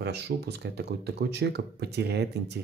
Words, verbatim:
прошу, пускай такой такой человек потеряет интерес.